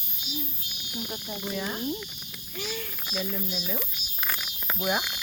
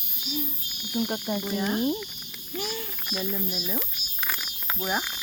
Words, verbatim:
무슨 꽃까지? 뭐야? 낼름낼름? 뭐야?